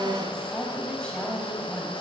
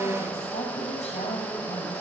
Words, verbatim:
satu, satu,